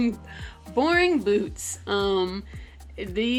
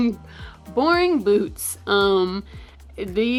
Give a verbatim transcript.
boring boots. Um, these